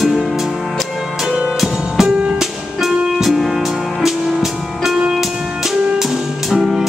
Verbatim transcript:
(no speech)